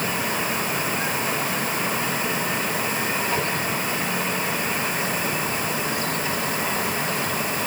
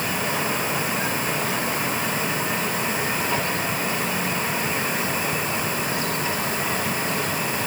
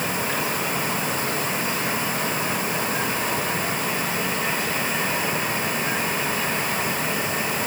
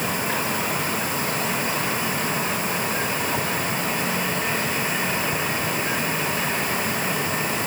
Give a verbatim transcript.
(no speech)